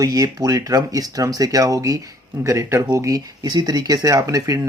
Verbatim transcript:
तो ये पूरी टर्म इस टर्म से क्या होगी, ग्रेटर होगी। इसी तरीके से आपने फिर